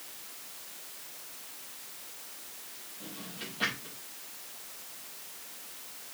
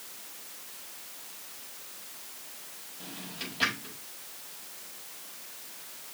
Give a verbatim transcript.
(no speech)